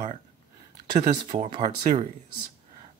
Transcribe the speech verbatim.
part to this four-part series.